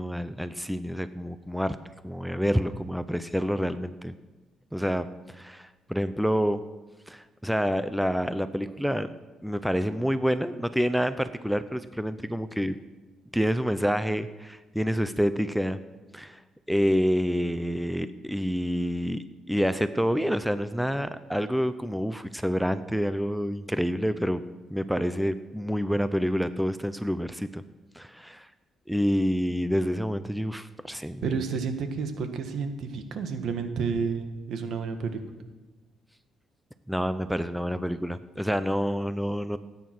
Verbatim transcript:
al, al cine, o sea, como, como arte, como de verlo, como de apreciarlo realmente. O sea, por ejemplo, o sea, la, la película me parece muy buena, no tiene nada en particular, pero simplemente como que tiene su mensaje, tiene su estética eh, y, y hace todo bien, o sea, no es nada, algo como uf, exuberante, algo increíble, pero me parece muy buena película, todo está en su lugarcito. Y desde ese momento yo, uf, parce, Pero me- usted siente que es porque se identifica o simplemente es una buena película. no, me parece una buena película. O sea, no, no, no.